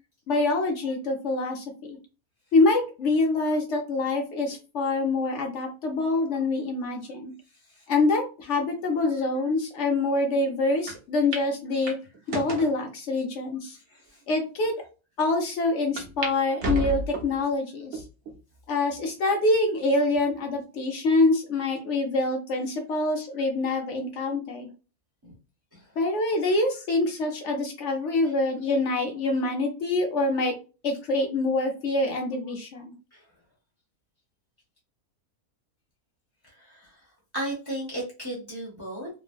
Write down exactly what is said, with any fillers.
biology to philosophy, we might realize that life is far more adaptable than we imagined, and that habitable zones are more diverse than just the Goldilocks regions. It could also inspire new technologies, as studying alien adaptations might reveal principles we've never encountered. By the way, do you think such a discovery would unite humanity or might it create more fear and division? I think it could do both.